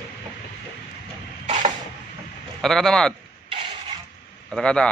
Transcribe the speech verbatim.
Kata-kata, Mat. Kata-kata.